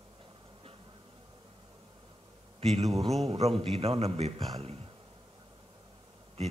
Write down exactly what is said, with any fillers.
Diluru rong dino nembe Bali.